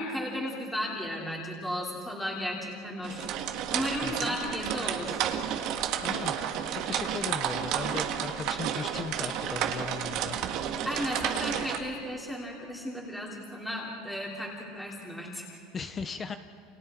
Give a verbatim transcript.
Karadeniz güzel bir yer bence. Doğası falan gerçekten hoş. Umarım güzel bir gezi olur. Teşekkür ederim. Ben de arkadaşım düştüğüm Aynen. Zaten Karadeniz'de yaşayan arkadaşın da birazcık sana e, taktik versin artık. Yani